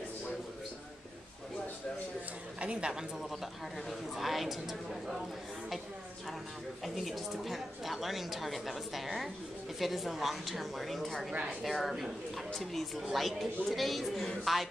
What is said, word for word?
I think that one's a little bit harder because I tend to, I, I don't know, I think it just depends, that learning target that was there, if it is a long-term learning target, if there are activities like today's, I